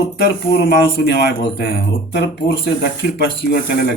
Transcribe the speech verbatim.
उत्तर पूर्व मानसून हवाएं बोलते हैं। उत्तर पूर्व से दक्षिण पश्चिम में चलने लगे